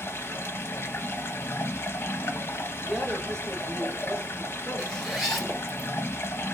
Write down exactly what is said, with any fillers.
Yeah, they're just going to be